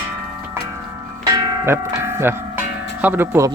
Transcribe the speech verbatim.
แบบเดี๋ยวเข้าไปดูปลวก